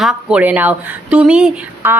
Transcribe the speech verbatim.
ভাগ করে নাও। তুমি